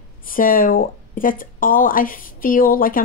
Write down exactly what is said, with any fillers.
So that's all I feel like I'm